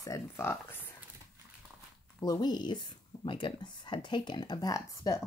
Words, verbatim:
said Fox. Louise, oh my goodness, had taken a bad spill.